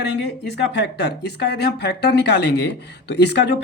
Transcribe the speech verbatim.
करेंगे इसका फैक्टर, इसका यदि हम फैक्टर निकालेंगे तो इसका जो